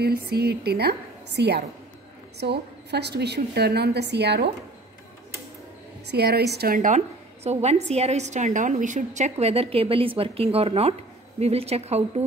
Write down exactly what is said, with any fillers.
We will see it in a C R O. So first we should turn on the C R O. C R O is turned on. So once C R O is turned on, we should check whether cable is working or not. We will check how to